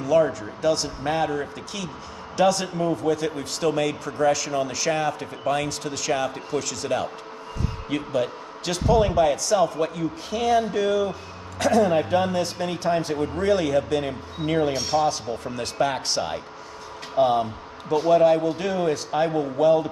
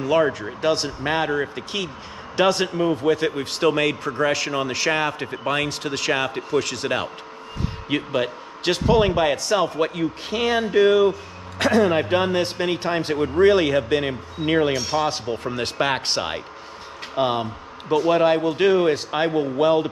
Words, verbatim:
larger. It doesn't matter if the key doesn't move with it, we've still made progression on the shaft. If it binds to the shaft, it pushes it out. You, but just pulling by itself, what you can do, and I've done this many times, it would really have been im- nearly impossible from this back side. Um, but what I will do is I will weld